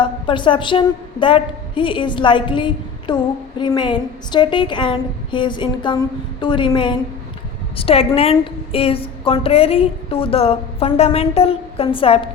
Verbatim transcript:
perception that he is likely to remain static and his income to remain stagnant is contrary to the fundamental concept